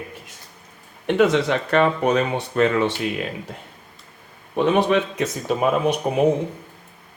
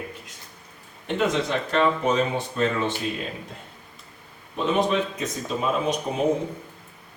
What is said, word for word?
X. Entonces acá podemos ver lo siguiente. Podemos ver que si tomáramos como U